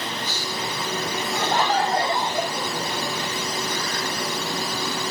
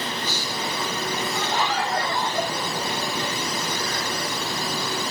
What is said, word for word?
(no speech)